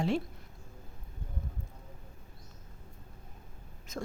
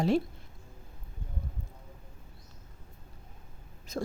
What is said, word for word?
so